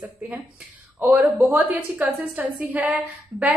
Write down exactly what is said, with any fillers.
सकते हैं और बहुत ही अच्छी कंसिस्टेंसी है।